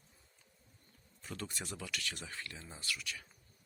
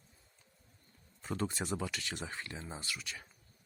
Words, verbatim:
Produkcja zobaczycie za chwilę na zrzucie.